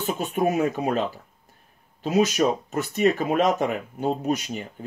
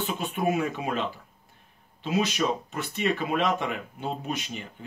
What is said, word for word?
високострумний акумулятор. Тому що прості акумулятори ноутбучні